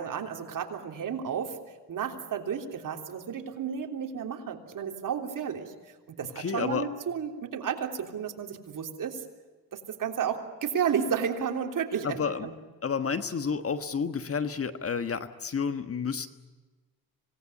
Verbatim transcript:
an, also gerade noch 'n Helm auf, nachts da durchgerast. So was würde ich doch im Leben nicht mehr machen. Ich meine, das ist saugefährlich. Und das hat Okay, schon mal mit aber zun mit dem Alter zu tun, dass man sich bewusst ist, dass das Ganze auch gefährlich sein kann und tödlich enden kann. aber aber meinst du so auch so gefährliche, äh, ja, Aktionen müssten